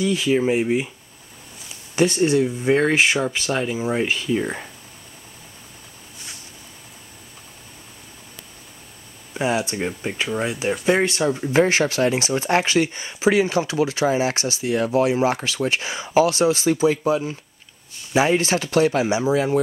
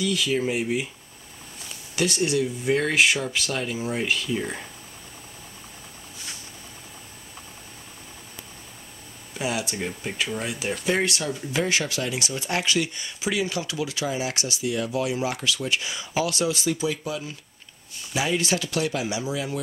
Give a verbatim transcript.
see here maybe, this is a very sharp siding right here. That's a good picture right there. Very sharp, very sharp siding, so it's actually pretty uncomfortable to try and access the uh, volume rocker switch. Also, sleep wake button. Now you just have to play it by memory on where